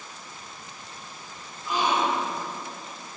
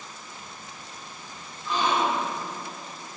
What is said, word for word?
(no speech)